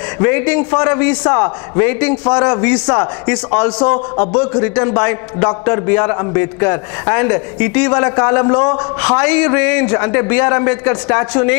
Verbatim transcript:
Waiting for a Visa, Waiting for a Visa is also a book written by Doctor B R Ambedkar. And ఇటీవల కాలంలో high range అంటే B R Ambedkar స్టాచ్యూని